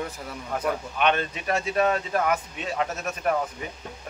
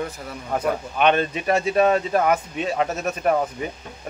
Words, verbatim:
সাজানো। আচ্ছা, আর যেটা যেটা যেটা আসবে আটা যেটা সেটা আসবে